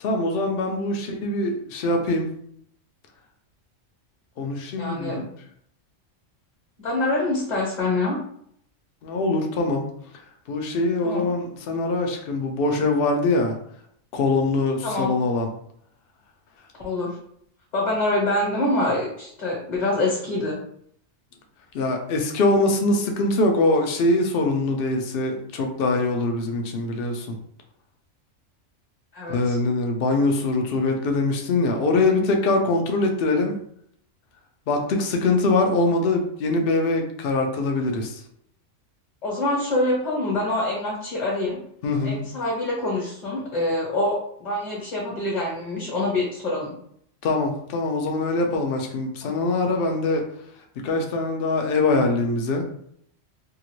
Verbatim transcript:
Tamam, o zaman ben bu şeyi bir şey yapayım. Konuşayım mı, ne Yani yap? ben ararım istersen ya. Ha, olur, tamam. Bu şeyi o Tamam. zaman sen ara aşkım. Bu boş ev vardı ya. Kolonlu salon Tamam. olan. Olur. Ba- Ben orayı beğendim ama işte biraz eskiydi. Ya eski olmasının sıkıntı yok. O şeyi sorunlu değilse çok daha iyi olur bizim için, biliyorsun. Ee, Evet. ne denir? Banyosu rutubetli demiştin ya. Oraya bir tekrar kontrol ettirelim. Baktık sıkıntı var. Olmadı yeni bir eve karar kılabiliriz. O zaman şöyle yapalım mı? Ben o emlakçıyı arayayım. Hı hı. Ev sahibiyle konuşsun. Ee, o banyoya bir şey yapabilir miymiş? Ona bir soralım. Tamam, tamam, o zaman öyle yapalım aşkım. Sen onu ara, ben de birkaç tane daha ev ayarlayayım bize.